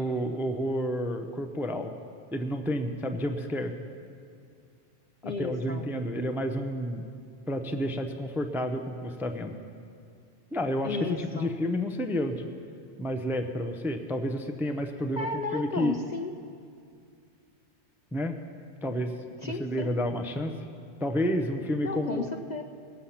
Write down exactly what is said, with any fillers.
o horror corporal. Ele não tem, sabe, jumpscare. Até onde eu entendo. Ele é mais um pra te deixar desconfortável com o que você tá vendo. Ah, eu acho que esse tipo de filme não seria mais leve pra você. Talvez você tenha mais problema com um filme Não, que, sim. né? Talvez Sim, você deva sim. dar uma chance. Talvez um filme Não, com como certeza.